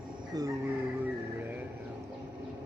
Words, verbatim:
Ooh.